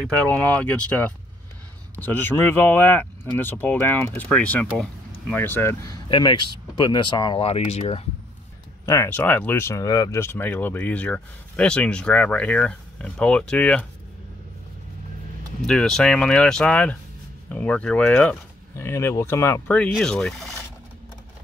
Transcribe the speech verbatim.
pedal and all that good stuff. So just remove all that and this will pull down. It's pretty simple. And like I said, it makes putting this on a lot easier. All right, so I had loosened it up just to make it a little bit easier. Basically, you can just grab right here and pull it to you. Do the same on the other side and work your way up, and it will come out pretty easily.